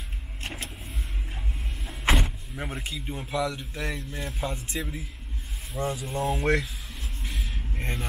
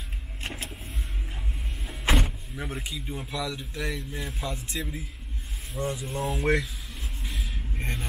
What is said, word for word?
Remember to keep doing positive things, man. Positivity runs a long way. And uh,